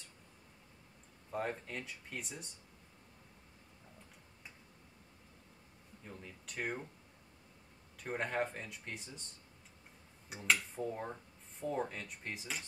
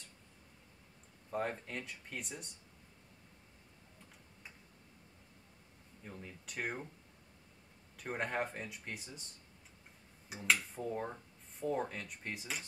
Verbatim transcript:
five inch pieces. You'll need two two and a half inch pieces. You'll need four four inch pieces.